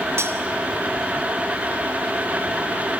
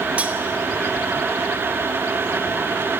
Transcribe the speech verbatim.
(no speech)